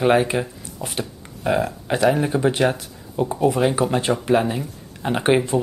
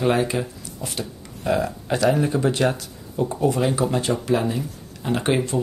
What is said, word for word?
vergelijken of de uh, uiteindelijke budget ook overeenkomt met jouw planning. En dan kun je bijvoorbeeld